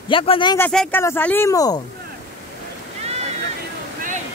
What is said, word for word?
Ya cuando venga cerca lo salimos.